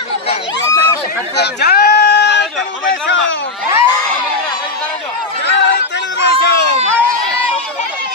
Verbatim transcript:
Telugu Desam